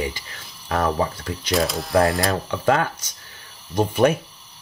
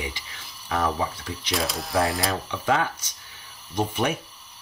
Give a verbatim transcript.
I'll whack the picture up there now of that. Lovely.